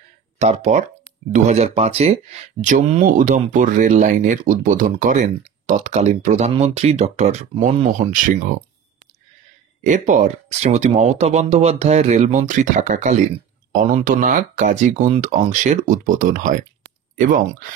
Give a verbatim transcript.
তারপর দু হাজার পাঁচে জম্মু উধমপুর রেল লাইনের উদ্বোধন করেন তৎকালীন প্রধানমন্ত্রী ডক্টর মনমোহন সিংহ। এরপর শ্রীমতী মমতা বন্দ্যোপাধ্যায় রেলমন্ত্রী থাকাকালীন অনন্তনাগ কাজিগুন্দ অংশের উদ্বোধন হয় এবং